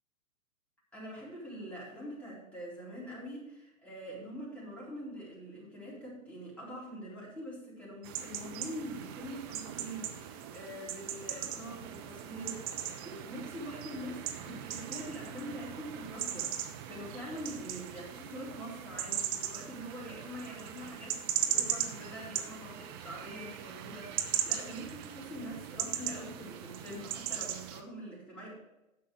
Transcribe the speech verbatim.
أنا باحب في الأفلام بتاعة زمان أوي آآ إن هُم كانوا رغم إن الإمكانيات كانت يعني أضعف من دلوقتي، بس كانوا مهتمين بكل التفاصيل آآ بالإخراج، بالتصوير، وفي نفس الوقت الناس بتشتري الأفلام بتاعتهم بتتوفر، كانوا فعلًا بي بيعكسوا صورة مصر عادي، مش دلوقتي اللي هو يا إما يعملوا لنا حاجات over كده يا إما مناظر شعبية مش موجودة، لأ بقيتِ تشوفي الناس راقية أوي في ال في الفيلم حتى لو مستواهم الاجتماعي